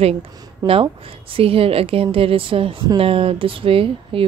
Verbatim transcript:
ring. Now see here again there is a uh, this way you